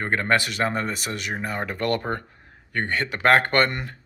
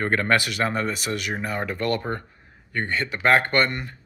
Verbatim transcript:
You'll get a message down there that says you're now a developer. You can hit the back button